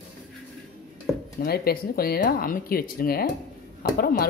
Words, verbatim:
இந்த மாதிரி பிசைஞ்சு கொஞ்ச நேரம் அமுக்கி வச்சுருங்க. அப்புறம் மறு